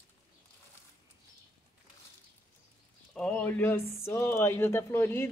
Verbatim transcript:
Olha só, ainda tá florido.